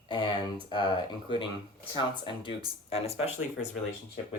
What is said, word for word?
and uh, including counts and dukes, and especially for his relationship with